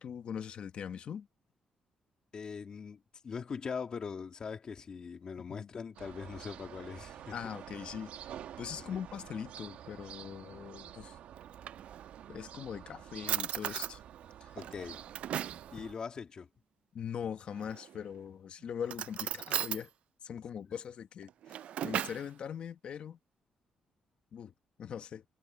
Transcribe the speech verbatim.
¿Tú conoces el tiramisú? Eh, lo he escuchado, pero sabes que si me lo muestran, tal vez no sepa cuál es. Ah, ok, sí. Pues es como un pastelito, pero uf, es como de café y todo esto. Ok, ¿y lo has hecho? No, jamás, pero sí lo veo algo complicado ya. Son como cosas de que me gustaría aventarme, pero uf, no sé.